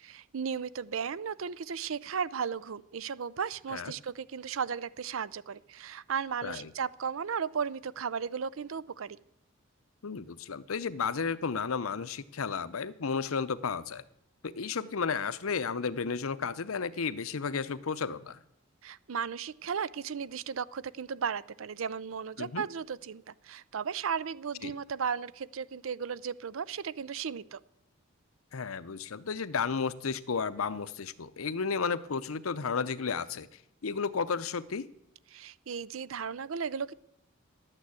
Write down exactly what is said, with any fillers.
নিয়মিত ব্যায়াম, নতুন কিছু শেখা আর ভালো ঘুম এসব অভ্যাস হ্যাঁ, মস্তিষ্ককে কিন্তু সজাগ রাখতে সাহায্য করে। আর মানসিক রাইট। চাপ কমানো আর পরিমিত খাবার এগুলো কিন্তু উপকারী। হুম, বুঝলাম। তো এই যে বাজারে এরকম নানা মানসিক খেলা বা এরকম অনুশীলন তো পাওয়া যায়। তো এইসব কি মানে আসলে আমাদের ব্রেনের জন্য কাজে দেয় নাকি বেশিরভাগই আসলে প্রচারণা? মানসিক খেলা কিছু নির্দিষ্ট দক্ষতা কিন্তু বাড়াতে পারে, যেমন হুম, মনোযোগ বা হুম। দ্রুত চিন্তা। তবে সার্বিক জি। বুদ্ধিমত্তা বাড়ানোর ক্ষেত্রেও কিন্তু এগুলোর যে প্রভাব সেটা কিন্তু সীমিত। হ্যাঁ, বুঝলাম। তো এই যে ডান মস্তিষ্ক আর বাম মস্তিষ্ক এগুলো নিয়ে মানে প্রচলিত ধারণা যেগুলো আছে, এগুলো কতটা সত্যি? এই যে ধারণাগুলো এগুলো